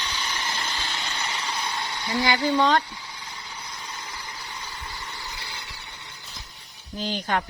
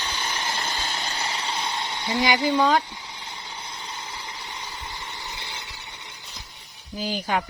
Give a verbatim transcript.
เป็นไงพี่มดนี่ค่ะ